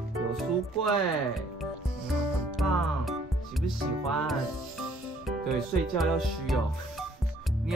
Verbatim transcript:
有书柜，嗯，很棒，喜不喜欢？对，睡觉要虚哦。